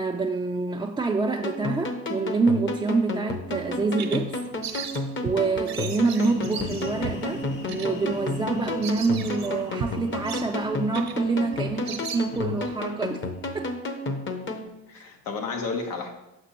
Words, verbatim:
بنقطع الورق بتاعها ونلم الغطيان بتاعت ازايز البيبس وكأننا بنطبخ الورق ده وبنوزعه بقى ونعمل حفلة عشاء بقى ونقعد كلنا كأننا بناكل وحركات. طب انا عايز اقول لك على حاجه،